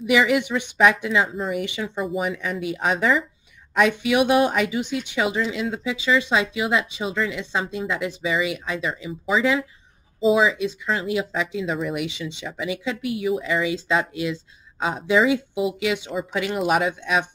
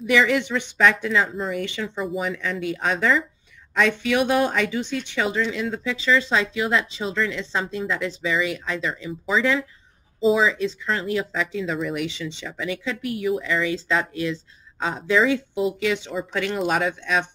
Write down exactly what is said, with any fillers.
there is respect and admiration for one and the other. I feel, though, I do see children in the picture, so I feel that children is something that is very either important or is currently affecting the relationship. And it could be you, Aries, that is uh, very focused or putting a lot of effort